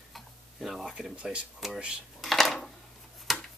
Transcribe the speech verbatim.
and I lock it in place, of course.